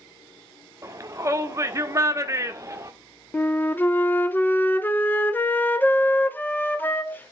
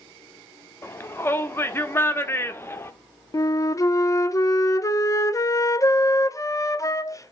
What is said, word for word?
Oh, the humanities!